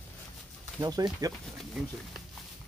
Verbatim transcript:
Can y'all see? Yep, you can see.